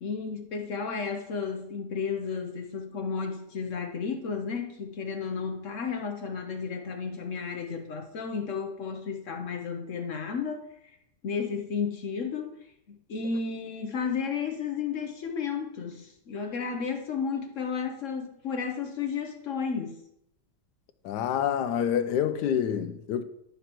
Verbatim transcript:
em especial a essas empresas, essas commodities agrícolas, né, que querendo ou não está relacionada diretamente à minha área de atuação, então eu posso estar mais antenada nesse sentido e fazer esses investimentos. Eu agradeço muito pelas, essas, por essas sugestões. Ah, eu que, eu